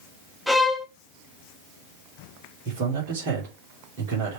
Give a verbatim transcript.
He flung up his head and could not